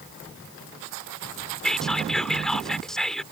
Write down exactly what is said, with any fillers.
Be time you in affect say